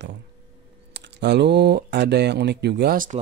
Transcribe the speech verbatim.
Lalu ada yang unik juga setelah